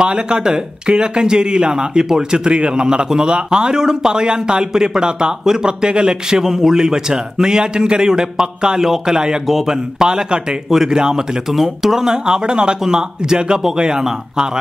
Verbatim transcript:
പാലക്കാട്ട് കിഴക്കഞ്ചേരിയിലാണ് ഇപ്പോൾ ചിത്രീകരണം നടക്കുന്നത്. ആരോടും പറയാൻ താല്പര്യപ്പെടാത്ത ഒരു പ്രത്യേക ലക്ഷ്യവും ഉള്ളിൽ വെച്ച് നെയ്യാറ്റിൻകരയുടെ പക്കാ ലോക്കലായ ഗോപൻ പാലക്കാട്ടെ ഒരു ഗ്രാമത്തിലെത്തുന്നു. തുടർന്ന് അവിടെ നടക്കുന്ന ജഗപുകയാണ് ആറാട്ട്.